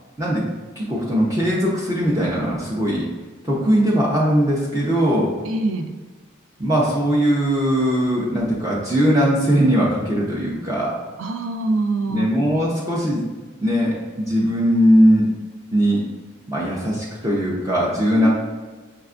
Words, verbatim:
なんで結構その継続するみたいなのはすごい得意ではあるんですけど、ええ。まあそういう、なんていうか、柔軟性には欠けるというか、あね、あ。もう少しね、自分に、まあ、優しくというか、柔軟